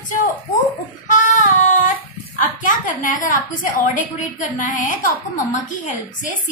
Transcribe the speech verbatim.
अब क्या करना है, अगर आपको इसे और डेकोरेट करना है तो आपको मम्मा की हेल्प से